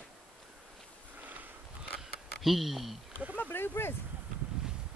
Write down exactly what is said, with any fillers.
Look at my blueberries.